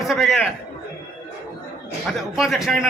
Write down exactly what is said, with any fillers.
ಸಭೆಗೆ ಉಪಾಧ್ಯಕ್ಷ